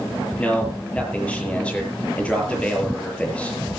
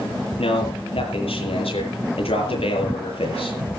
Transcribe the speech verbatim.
No, that thing, she answered, and dropped a veil over her face.